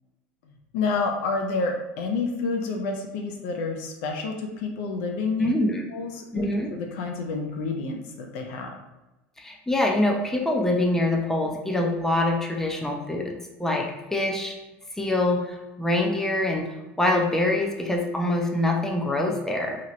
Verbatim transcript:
Now, are there any foods or recipes that are special to people living near the Mm. poles because of Mhm. the kinds of ingredients that they have? Yeah, you know, people living near the poles eat a lot of traditional foods like fish, seal, reindeer, and wild berries because almost nothing grows there.